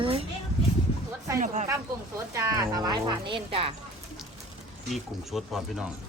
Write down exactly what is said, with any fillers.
สดใส่ถุงข้ามกุ้งสดจ้าถวายผ่านเน้นจ้ามีกุ้งสดพร้อมพี่น้อง